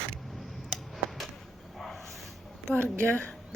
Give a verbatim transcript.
ਭਰ ਗਿਆ